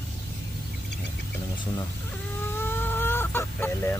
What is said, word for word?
Tenemos uno de pelea.